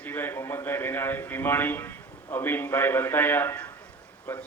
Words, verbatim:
મોહમ્મદભાઈ Bhimani, Aminbhai વસાયા,